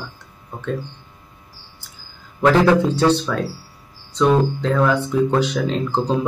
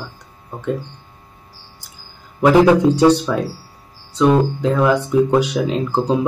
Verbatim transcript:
path. Okay, what is the features file? So they have asked a question in Cucumber.